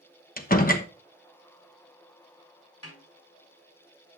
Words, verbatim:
(no speech)